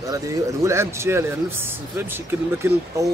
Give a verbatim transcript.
هذه هو العام التالي نفس فهمتي كاين ما كاين